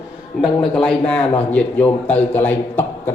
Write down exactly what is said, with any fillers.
nâng là cái này na nó nhiệt nhôm từ cái này tóc